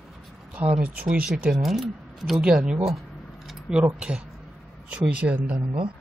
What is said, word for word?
가을에 조이실 때는 요게 아니고 요렇게 조이셔야 한다는 거.